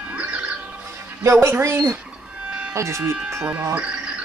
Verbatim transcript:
Yo, wait, Green. I'll just read the prologue.